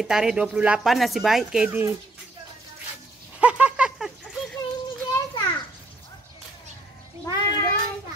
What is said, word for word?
Tarik dua puluh delapan nasib baik Kedi.